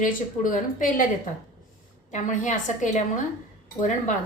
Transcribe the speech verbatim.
जिऱ्याची पूड घालून प्यायला देतात. त्यामुळे हे असं केल्यामुळं वरण बांध